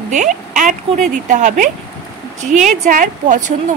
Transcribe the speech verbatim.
মধ্যে অ্যাড করে দিতে হবে যে যার পছন্দ